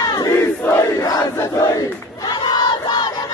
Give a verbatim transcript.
Israel has a dream.